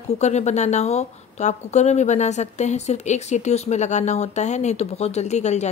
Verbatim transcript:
Cooker में बनाना हो तो आप कुकर में भी बना सकते हैं। सिर्फ एक सीटी उसमें लगाना होता है, नहीं तो बहुत जल्दी गल जाती है।